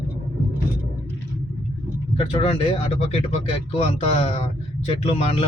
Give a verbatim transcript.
ఇక్కడ చూడండి అటుపక్క ఇటుపక్క ఎక్కువ అంతా చెట్లు మండలం